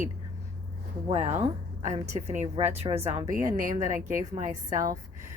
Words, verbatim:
Well, I'm Tiffany Retro Zombie, a name that I gave myself